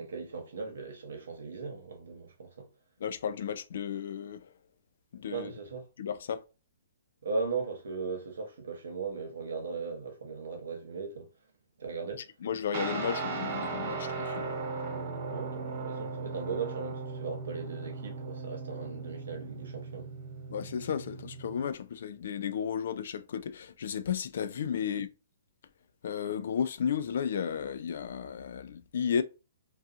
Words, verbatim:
Qualifié en finale, je vais aller sur les Champs-Élysées hein, demain, je pense. Hein. Là, je parle du match de, Ah, de de ce soir? du Barça. Ah non, parce que ce soir je suis pas chez moi, mais je regarderai, euh, je regarderai le résumé. Toi. T'as regardé? Moi, je vais regarder le match, je vais regarder le match tranquille. Ok. De toute façon, ça va être un beau match, hein, même si tu verras pas les deux équipes, ça reste un demi-finale de Ligue des Champions. Ouais, c'est ça, ça va être un super beau match en plus avec des, des gros joueurs de chaque côté. Je sais pas si t'as vu, mais euh, grosse news là, il y a, il y a hier.